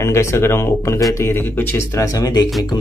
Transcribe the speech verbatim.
and guys अगर हम open करें तो ये देखिए कुछ इस तरह से हमें देखने को